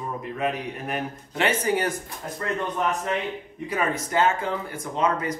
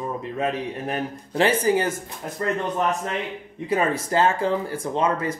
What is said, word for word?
will be ready. And then the nice thing is I sprayed those last night. You can already stack them. It's a water-based